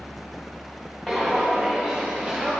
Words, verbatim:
(no speech)